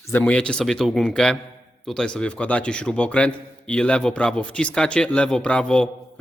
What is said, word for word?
Zdejmujecie sobie tą gumkę, tutaj sobie wkładacie śrubokręt i lewo, prawo wciskacie, lewo, prawo